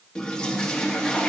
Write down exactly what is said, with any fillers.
(no speech)